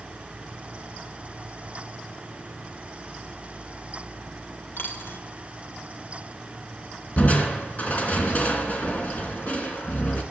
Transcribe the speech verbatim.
(no speech)